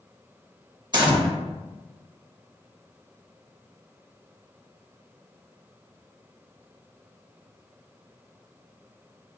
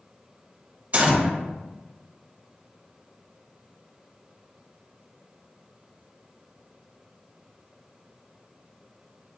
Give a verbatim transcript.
(no speech)